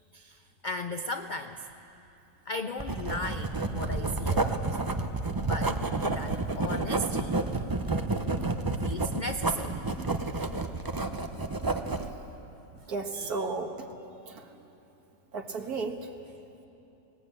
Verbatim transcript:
And sometimes I don't like what I see at first, but that honesty feels necessary. Yes, so that's a great.